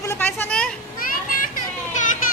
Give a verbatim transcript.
boleh pasang ya?